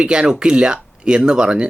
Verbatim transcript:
ിക്കാൻ ഒക്കില്ല എന്ന് പറഞ്ഞ്